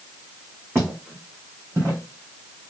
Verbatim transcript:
(no speech)